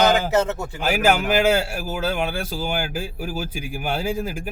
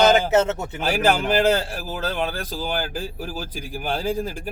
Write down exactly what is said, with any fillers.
അതിന്റെ അമ്മയുടെ കൂടെ വളരെ സുഖമായിട്ട് ഒരു കൊച്ചിരിക്കുമ്പോ അതിനെ ചെന്ന് എടുക്കണം.